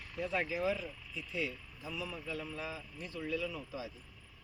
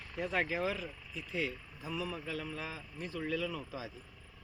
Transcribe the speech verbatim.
या जागेवर इथे धम्ममंगलमला मी जोडलेलो नव्हतो आधी.